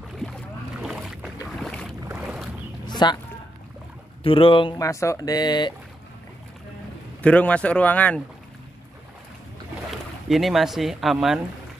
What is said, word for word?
Sak durung masuk dek, durung masuk ruangan. Ini masih aman